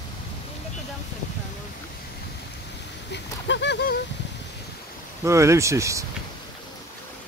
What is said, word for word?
Böyle bir şey işte.